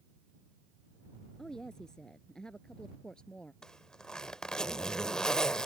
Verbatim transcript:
Oh yes, he said. I have a couple of quarts more.